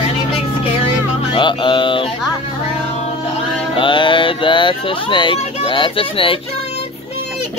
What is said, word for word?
Anything scary behind uh -oh. me? Uh-oh. Uh, that's a snake. That's a snake.